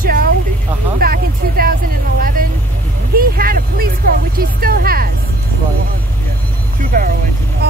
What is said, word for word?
show uh-huh. back in two thousand eleven. Mm-hmm. He had a police car, which he still has. Right. Two barrel engine.